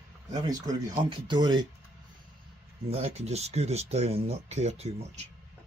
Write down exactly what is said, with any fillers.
Everything's going to be hunky-dory, and that I can just screw this down and not care too much.